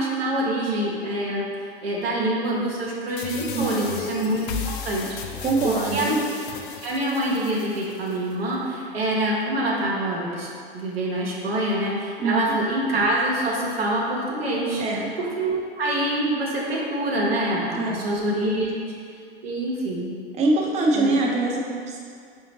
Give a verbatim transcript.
na origem, eh eh, da língua dos seus progenitores, isso é muito importante. O que a Concordo. que a minha mãe devia ter feito com a minha irmã era, como ela estava vivendo na Espanha, né, ela Uhum. falou: "Em casa só se fala português", É. porque aí você perdura, né, as É. suas origens e enfim. É importante, né, a criança